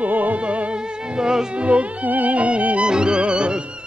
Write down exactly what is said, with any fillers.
todas las locuras